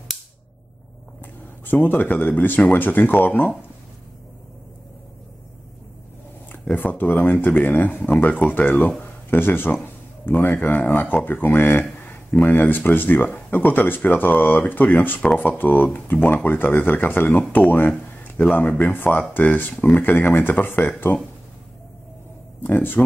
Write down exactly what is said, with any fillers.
Questo motore che ha delle bellissime guanciate in corno, è fatto veramente bene, è un bel coltello, cioè nel senso non è che è una copia come in maniera dispregiativa, è un coltello ispirato alla Victorinox, però fatto di buona qualità. Vedete le cartelle in ottone, le lame ben fatte, meccanicamente perfetto. Eh, secondo